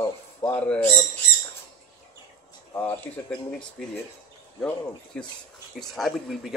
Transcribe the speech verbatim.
for uh, uh, at least a ten minutes period, you know, his, his habit will become